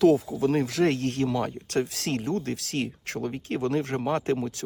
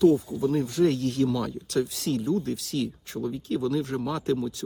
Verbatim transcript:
підготовку, вони вже її мають. Це всі люди, всі чоловіки, вони вже матимуть цю